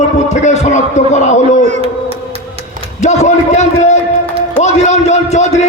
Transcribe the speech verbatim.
থেকে শনাক্ত করা হলো। যখন কেন্দ্রে অধীর রঞ্জন চৌধুরী